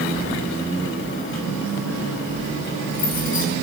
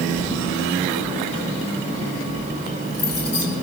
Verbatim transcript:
(no speech)